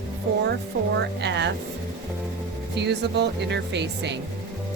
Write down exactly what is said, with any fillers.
four four F fusible interfacing.